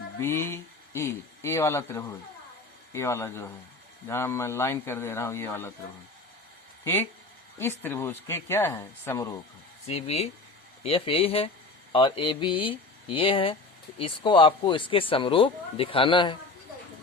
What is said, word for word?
B E, ए वाला त्रिभुज, ए वाला जो है जहां मैं लाइन कर दे रहा हूँ, ये वाला त्रिभुज, ठीक, इस त्रिभुज के क्या है, समरूप है। सी बी एफ यही है और ए बी ई ये है, तो इसको आपको इसके समरूप दिखाना है।